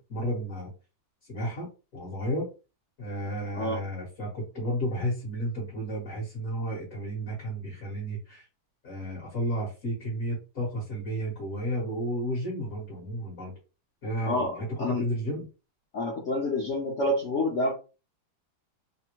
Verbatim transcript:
بتمرن سباحة وأنا صغير. اه. آه فكنت برضو بحس باللي انت بتقول ده، بحس ان هو التمرين ده كان بيخليني آه اطلع فيه كمية طاقة سلبية جوايا، و- والجيم برضو عموما برضو. آه يعني اه انت كنت انا بتنزل الجيم؟ انا كنت بنزل الجيم ثلاث شهور ده.